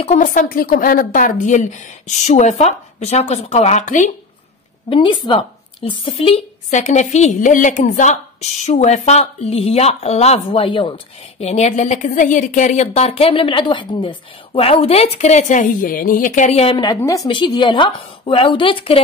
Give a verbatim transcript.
لكم رسمت لكم انا الدار ديال الشوافه باش هاكا تبقاو عاقلين. بالنسبه للسفلي ساكنه فيه لاله كنزه الشوافه اللي هي لافوايونت، يعني هاد لاله كنزه هي كاريه الدار كامله من عند واحد الناس وعاودات كراتها هي، يعني هي كارياها من عند الناس ماشي ديالها وعاودات كراتها